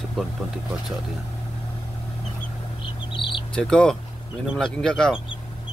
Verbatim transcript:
Pon-pon di pojok dia. Jeko, minum lagi enggak kau?